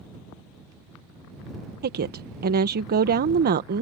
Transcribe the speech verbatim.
Take it, and as you go down the mountain,